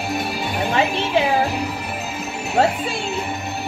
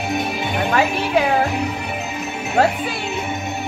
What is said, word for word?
I might be there. Let's see.